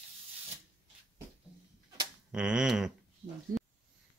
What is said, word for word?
Mm. Mm-hmm.